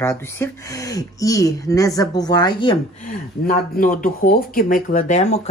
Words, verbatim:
градусів. І не забуваємо, на дно духовки ми кладемо